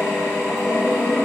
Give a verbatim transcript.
(no speech)